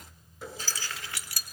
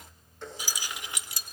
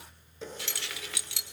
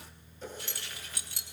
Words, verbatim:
(no speech)